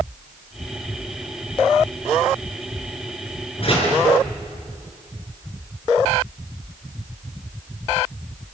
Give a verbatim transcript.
(no speech)